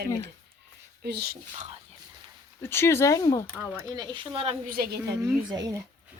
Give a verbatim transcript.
vermedi. Öz işini bakalım. üç yüz en mi? Ama yine işlerim yüze getirdi. Yüze yine.